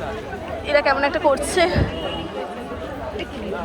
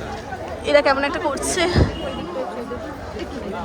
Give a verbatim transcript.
এরা কেমন একটা করছে।